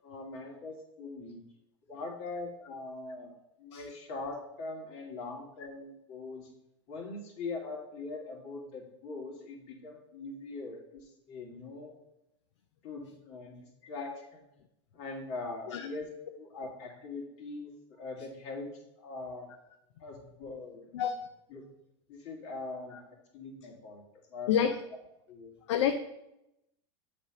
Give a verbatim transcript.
uh, manifest fully. Without that, uh, my short-term and long-term goals, once we are clear about the goals, it becomes easier to say no to uh, distraction and uh, yes to uh, activities uh, that helps uh, us go. Look, this is uh, actually my point. What Like, uh, uh, like